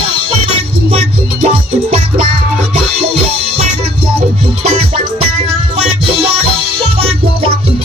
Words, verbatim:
(no speech)